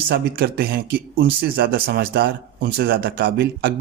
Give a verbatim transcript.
साबित करते हैं कि उनसे ज़्यादा समझदार, उनसे ज़्यादा काबिल